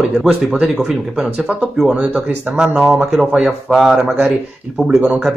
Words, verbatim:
di questo ipotetico film che poi non si è fatto più hanno detto a Christian: ma no, ma che lo fai a fare, magari il pubblico non capisce.